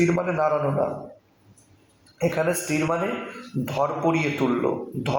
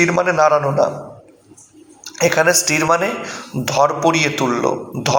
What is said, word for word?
স্থির মানে নাড়ানো না, এখানে স্থির মানে ধরপড়িয়ে তুললো।